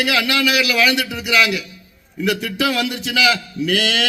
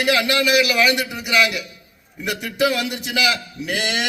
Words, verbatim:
அண்ணா நகர்ல வாழ்ந்துட்டு இருக்கிறாங்க. இந்த திட்டம் வந்துருச்சுன்னா